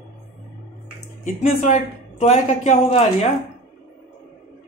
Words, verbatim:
it means what, toy का क्या होगा आर्या,